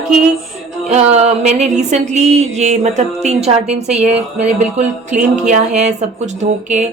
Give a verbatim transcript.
कि uh, मैंने recently ये मतलब तीन चार दिन से ये मैंने बिल्कुल क्लीन किया है, सब कुछ धो के